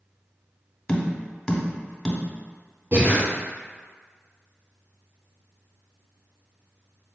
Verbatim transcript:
(no speech)